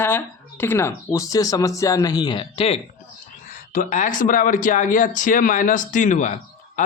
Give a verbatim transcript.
है, ठीक ना, उससे समस्या नहीं है, ठीक। तो x बराबर क्या आ गया, छः माइनस तीन हुआ।